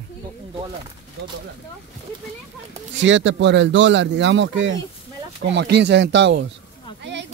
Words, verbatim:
Un dólar, dos dólares. Siete por el dólar, digamos que como a quince centavos.